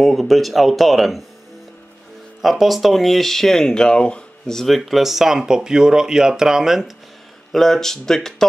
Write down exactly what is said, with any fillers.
mógł być autorem. Apostoł nie sięgał zwykle sam po pióro i atrament, lecz dyktował